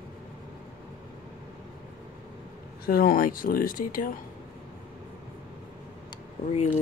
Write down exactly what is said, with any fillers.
So I don't like to lose detail. Really.